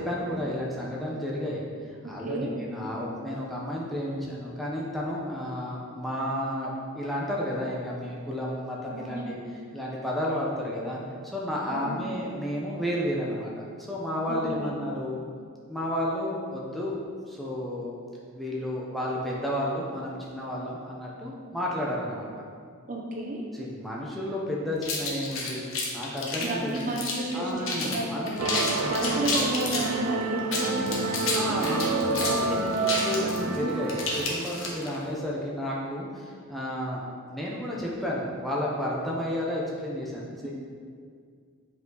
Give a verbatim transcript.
చెప్పాను కూడా ఇలాంటి సంఘటనలు జరిగాయి. ఆల్రెడీ నేను ఆహ్, నేను ఒక అమ్మాయిని ప్రేమించాను. కానీ తను ఆహ్, మా ఇలా అంటారు గదా! ఇంక మీ కులం, మతం ఇలాంటి, ఇలాంటి పదాలు వాడతారు గదా! సో, నా ఆమె, నేను వేరు వేరనమాట. సో, మా వాళ్ళేమన్నారు, మా వాళ్ళు వద్దు. సో, వీళ్ళు వాళ్ళు పెద్దవాళ్ళు, మనం చిన్నవాళ్ళం అన్నట్టు మాట్లాడారనమాట. ఓకే. ఛీ! మనుషుల్లో పెద్ద, చిన్న ఏముంది? నాకర్థం కాదు. యాహ్! ఆ! మనుషులు మనుషులు మనుషులు గొడవలని మరి ఆ! జరిగాయి. కుటుంబంలో ఇలా అనేసరికి నాకు ఆహ్, నేను కూడా చెప్పాను. వాళ్ళకు అర్థమయ్యేలా ఎక్స్‌ప్లెయిన్ చేశాను. సీ